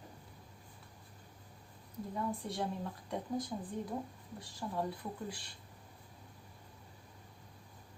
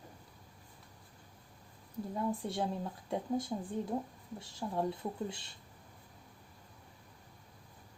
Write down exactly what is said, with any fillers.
الا اون سي جامي ما قداتناش نزيدو باش نغلفو كلشي.